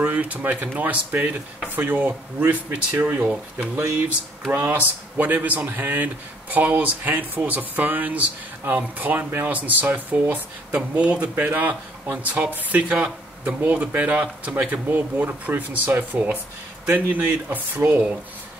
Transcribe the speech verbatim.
to make a nice bed for your roof material, your leaves, grass, whatever's on hand, piles, handfuls of ferns, um, pine boughs and so forth. The more the better, on top thicker, the more the better, to make it more waterproof and so forth. Then you need a floor.